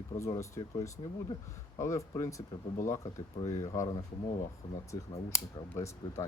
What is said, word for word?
Прозорості якоїсь не буде, але в принципі побалакати при гарних умовах на цих навушниках без питань.